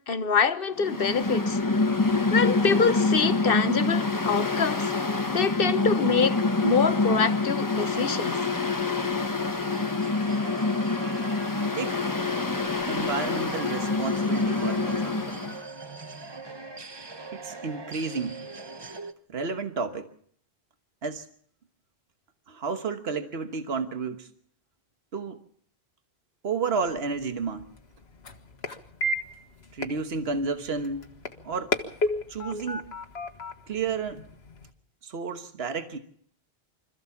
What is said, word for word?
Environmental benefits. When people see tangible outcomes, they tend to make more proactive decisions. Take environmental responsibility for example. It's increasing relevant topic as household collectivity contributes to overall energy demand. Reducing consumption or choosing clear source directly